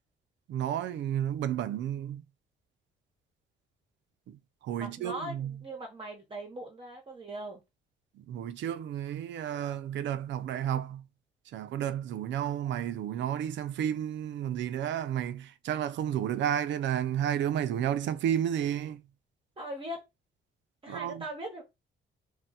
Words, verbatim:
Nói bình bệnh hồi Mặt trước. nó như mặt mày đầy mụn ra có gì đâu. Hồi trước ấy, ờ, cái đợt học đại học chả có đợt rủ nhau, mày rủ nó đi xem phim còn gì nữa, mày chắc là không rủ được ai nên là hai đứa mày rủ nhau đi xem phim cái gì. Tao mày biết, hai đứa Tao tao biết rồi.